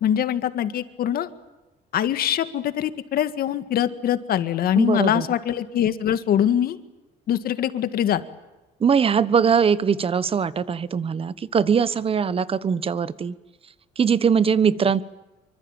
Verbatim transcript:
म्हणजे म्हणतात ना, की एक पूर्ण आयुष्य कुठेतरी तिकडेच येऊन फिरत-फिरत चाललेलं आणि मला असं बरोबर. वाटलेलं, की हे सगळं सोडून मी दुसरीकडे कुठेतरी जाते. मग ह्यात बघा एक विचारावसं वाटत आहे तुम्हाला, की कधी असा वेळ आला का तुमच्यावरती, की जिथे म्हणजे मित्रां